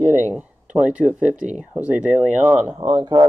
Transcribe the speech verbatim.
Getting twenty-two of fifty. Jose De Leon on card.